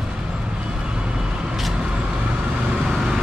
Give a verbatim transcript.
(no speech)